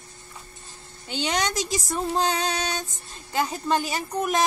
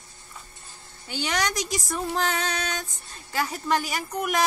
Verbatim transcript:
Ayan, thank you so much. Kahit mali ang kulay.